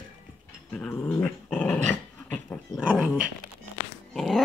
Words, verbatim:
(no speech)